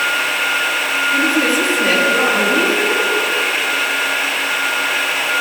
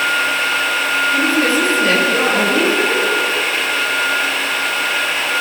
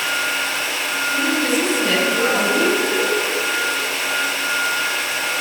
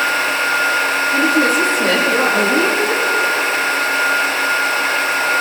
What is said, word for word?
Missus Smith, you are a leader.